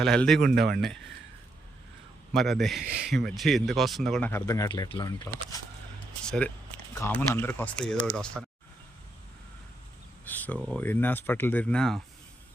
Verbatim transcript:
చాలా హెల్తీగా ఉండేవాడిని. మరి అదే ఈ మధ్య ఎందుకు వస్తుందో కూడా నాకు అర్థం కావట్లేదు ఎట్లా ఇంట్లో. సరే కామన్ అందరికి వస్తే ఏదో ఒకటి వస్తాను. సో ఎన్ని హాస్పిటల్ తిరిగినా